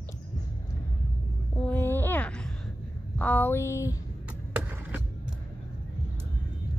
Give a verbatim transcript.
Yeah. Ollie.